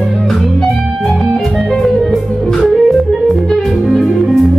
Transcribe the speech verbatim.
(no speech)